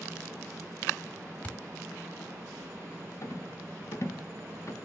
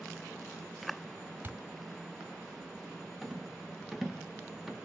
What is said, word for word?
(no speech)